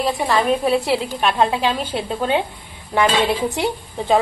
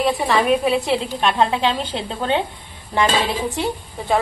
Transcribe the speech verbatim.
গেছে, নামিয়ে ফেলেছি। এদিকে কাঁঠালটাকে আমি সেদ্ধ করে নামিয়ে রেখেছি। তো চলো